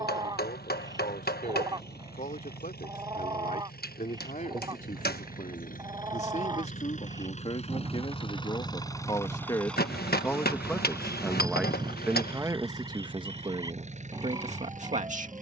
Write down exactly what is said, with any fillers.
Both of Charles Carey College Athletics and the like, the entire institution's aquarium. The same is true of the encouragement given to the growth of college spirit, college athletics, and the like, the entire institution's aquarium. Bring the fl- flash.